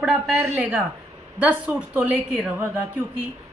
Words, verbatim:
कपड़ा पैर लेगा, दस सूट तो लेके रहेगा, क्योंकि